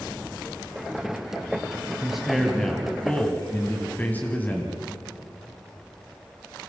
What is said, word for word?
He stared down, full into the face of his enemy.